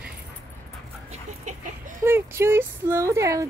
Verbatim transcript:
Like, Chewie, slow down.